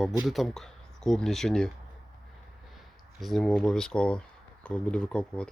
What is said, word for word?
Буде там клубні чи ні? Зніму обов'язково, коли буду викопувати.